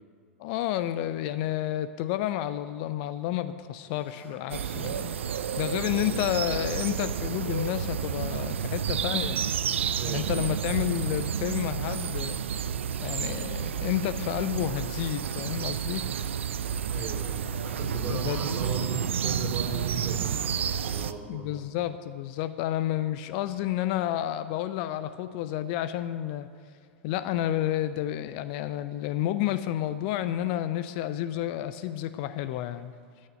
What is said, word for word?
اه ال- يعني التجارة مع الله مع الله ما بتخسرش، بالعكس. ده غير ان انت قيمتك في قلوب الناس هتبقى في حتة تانية. يعني انت لما تعمل الخير مع حد، يعني قيمتك في قلبه هتزيد، فاهم قصدي؟ ايوه، حتى التجاره مع بس الله برضه محتاجه برضه ان انت تبقى برضه. بالظبط بالظبط، انا م- مش قصدي ان انا بقول لك على خطوة زي دي عشان، لا انا ده يعني انا المجمل في الموضوع ان انا نفسي اسيب ذ- اسيب ذكرى حلوة يعني.